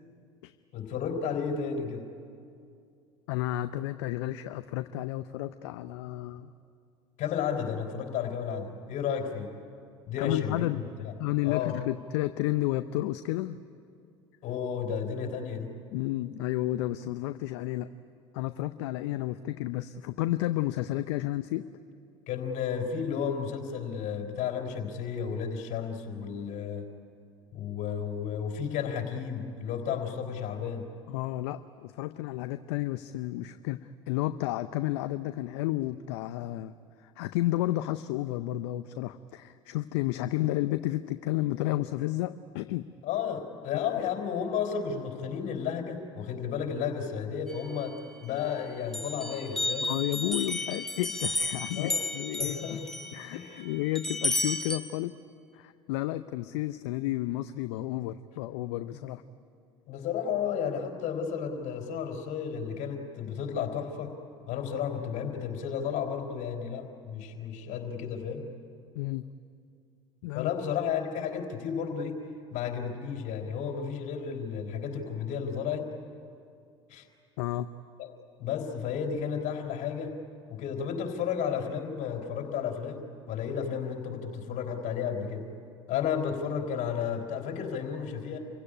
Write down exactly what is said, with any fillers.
اتفرجت عليه إيه تاني كده؟ انا تابعت اشغال الشقه، اتفرجت عليها واتفرجت على كامل عدد، انا اتفرجت على كامل عدد، ايه رايك فيه؟ دينا كامل الشربيني العدد. وبتاع اغاني اللي هي اه. كانت طلعت ترند وهي بترقص كده. اوه ده دنيا تانية دي. امم ايوه هو ده، بس ما اتفرجتش عليه لا. انا اتفرجت على ايه، انا بفتكر بس فكرني طيب بالمسلسلات كده عشان انا نسيت. كان في اللي هو المسلسل بتاع لام شمسية وولاد الشمس وال و... و... وفي كان حكيم اللي هو بتاع مصطفى شعبان. اه لا اتفرجت انا على حاجات تانية بس مش فاكر. اللي هو بتاع كامل العدد ده كان حلو، وبتاع حكيم ده برضه حاسه اوفر برضه قوي بصراحه. شفت مش حكيم ده اللي البت فيه بتتكلم بطريقه مستفزه. اه اه يا عم، هم اصلا مش متقنين اللهجة، واخد لي بالك اللهجة الصعيدية، فهم بقى يعني طلع بايخ فاهم. اه يا ابوي ومش عارف ايه يا عم اه ايه. وهي تبقى كيوت كده خالص. لا لا التمثيل السنه دي المصري بقى اوفر بقى اوفر بصراحه. بصراحة اه يعني حتى مثلا سهر الصايغ اللي كانت بتطلع تحفة، أنا بصراحة كنت بحب تمثيلها، طالعة برضه يعني لا مش مش قد كده فاهم. مم. لا فلا لا. بصراحة يعني في حاجات كتير برضه إيه ما عجبتنيش، يعني هو مفيش غير ال- الحاجات الكوميدية اللي طلعت اه بس، فهي دي كانت أحلى حاجة وكده. طب أنت بتتفرج على أفلام؟ اتفرجت على أفلام ولا إيه الأفلام اللي أنت كنت بتتفرج حتى عليها قبل كده؟ أنا بتفرج كان على بتاع، فاكر تيمور وشفيقة؟